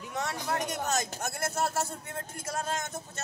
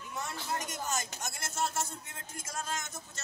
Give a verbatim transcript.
demand बढ़ गई भाई, अगले साल दस रुपये में निकला रहा है तो